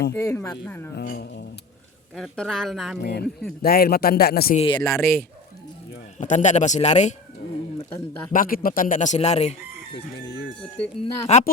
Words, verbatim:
Eh, mat na, no? Oo. Natural namin. Oo. Dahil matanda na si Larry. Matanda na ba si Larry? Mm, matanda. Bakit matanda na si Larry? Na.